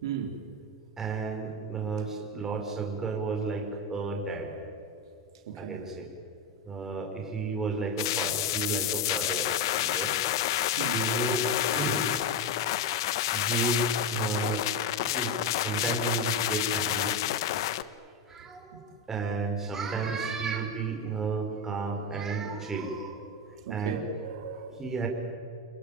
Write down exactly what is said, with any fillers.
and uh, S- Lord Shankar was like a dad, I Okay. can say. Uh, he was like a father. He's like a father of Shankar. He would he would uh, see sometimes he would get angry, and sometimes he would be uh, calm and chill. And Okay. he